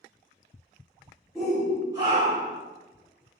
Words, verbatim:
(no speech)